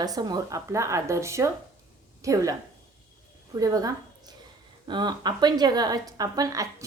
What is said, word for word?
समोर आपला आदर्श ठेवला. पुढे बघा, आपण जगा आपण